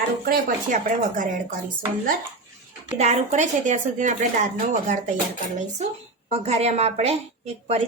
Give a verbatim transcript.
દાળ ઉકળે પછી આપણે વઘાર એડ કરીશું અંદર. દાળ ઉકળે છે ત્યાં સુધી આપણે દાળનો વઘાર તૈયાર કરી લઈશું. વઘારિયામાં આપણે એક પરી